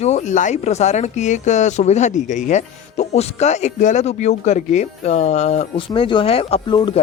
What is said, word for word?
जो लाइव प्रसारण की एक सुविधा दी गई है तो उसका एक गलत उपयोग करके उसमें जो है अपलोड कर